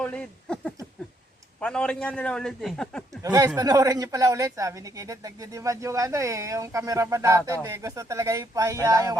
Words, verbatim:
ulit. Panoorin nga nila ulit eh. So guys, panoorin nyo pala ulit. Sabi ni Kenneth, nagdidemand yung ano eh, yung camera pa natin eh. Gusto talaga ipahiya yung